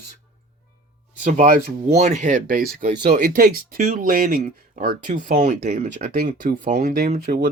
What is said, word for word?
survives one hit, basically. So it takes two landing, or two falling damage. I think two falling damage it would